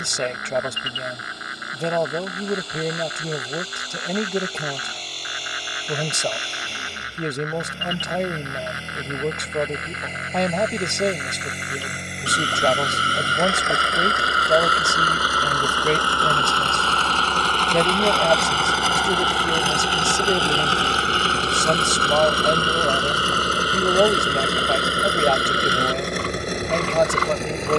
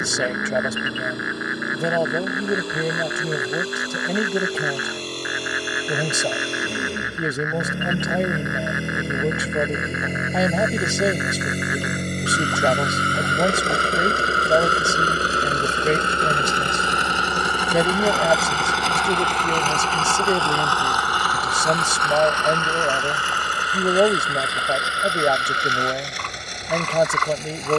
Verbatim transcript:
Say, Travis began, that although he would appear not to have worked to any good account for himself, he is a most untiring man when he works for other people. I am happy to say, Miss Whitfield, pursued Traddles, at once with great delicacy and with great earnestness, that in your absence Mister Whitfield has considerably increased. Some small end or other, he will always magnify every object in the way, and consequently will